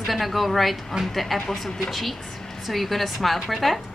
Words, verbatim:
It's gonna go right on the apples of the cheeks, so you're gonna smile for that.